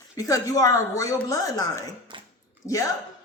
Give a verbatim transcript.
because you are a royal bloodline. Yep.